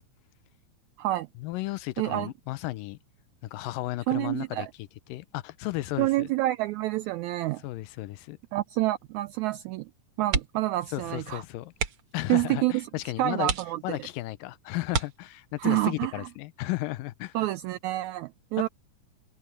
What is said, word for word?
はい。井上陽水とえ、あれ、かもまさに、なんか母親の少車の中で年時代。聞いてて、あ、そうです、そうです。少年時代が夢ですよね。そうです、そうです。夏が、夏が過ぎ、まあ、まだ夏そうそうじゃないか。そうそう。季節的に確かに、まだ、近いなと思っまだ聞て。けないか。夏が過ぎてからですね。そうですね。いや、